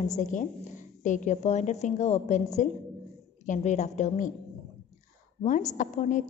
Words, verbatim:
Once again, take your pointer finger or pencil. You can read after me. Once upon a